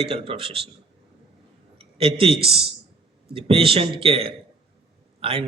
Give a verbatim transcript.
medical profession, ethics, the patient care, and